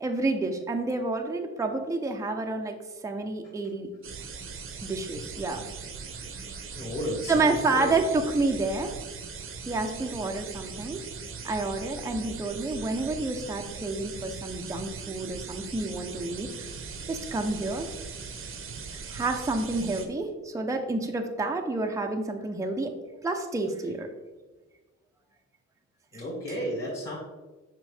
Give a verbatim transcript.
every dish, and they've already probably they have around like seventy, eighty dishes. Yeah. Oh, So my father took me there. He asked me to order something. I ordered, and he told me whenever you start craving for some junk food or something you want to eat, just come here, have something healthy, so that instead of that you are having something healthy plus tastier. okay, that sounds